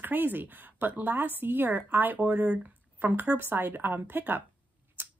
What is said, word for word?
crazy. But last year I ordered from curbside um, pickup